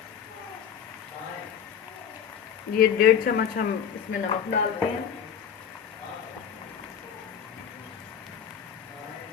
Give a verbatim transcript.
ये डेढ़ चम्मच हम इसमें नमक डालते हैं।